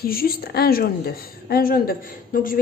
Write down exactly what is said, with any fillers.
qui juste un jaune d'œuf, un jaune d'œuf. Donc je vais